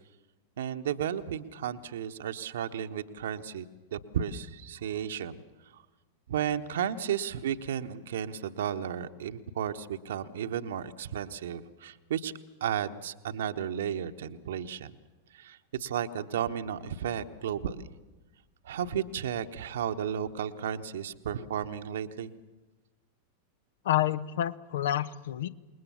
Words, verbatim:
And developing countries are struggling with currency depreciation. When currencies weaken against the dollar, imports become even more expensive, which adds another layer to inflation. It's like a domino effect globally. Have you checked how the local currency is performing lately? I checked last week.